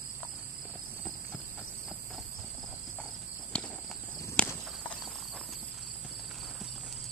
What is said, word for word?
(no speech)